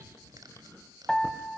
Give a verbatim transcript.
(no speech)